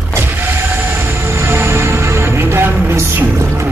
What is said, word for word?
Mesdames, Messieurs,